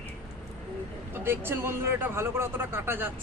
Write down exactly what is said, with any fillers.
তো দেখছেন বন্ধুরা, এটা ভালো করে অতটা কাটা যাচ্ছে